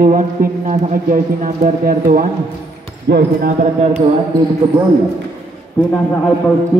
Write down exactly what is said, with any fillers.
One pin nasa kay jersey number thirty-one. Jersey number thirty-one, David the ball. Pin nasa kay Paul